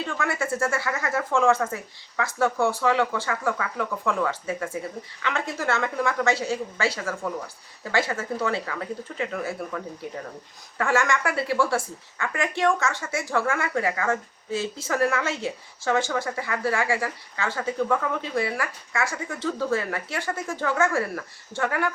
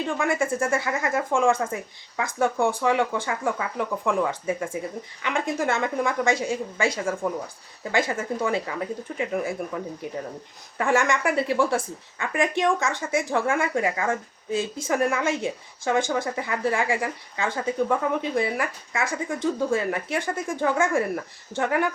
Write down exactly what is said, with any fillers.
Video বানাইতেছে যাদের হাজার হাজার ফলোয়ার্স আছে, পাঁচ লক্ষ ছয় লক্ষ সাত লক্ষ আট লক্ষ ফলোয়ার্স দেখতেছে, কিন্তু আমার কিন্তু না, আমার কিন্তু মাত্র বাইশ বাইশ হাজার ফলোয়ার্স। তো বাইশ হাজার কিন্তু অনেক না, আমার কিন্তু ছোটো একজন কন্টেন্ট ক্রিয়েটার আমি। তাহলে আমি আপনাদেরকে বলতেছি, আপনারা কেউ কারোর সাথে ঝগড়া না করে, কারো পিছনে না লাগিয়ে সবাই সবার সাথে হাত ধরে আগায় যান। কারোর সাথে কেউ বকাবকি করেন না, কারোর সাথে কেউ যুদ্ধ করেন না, কেউ সাথে কেউ ঝগড়া করেন না। ঝগড়া না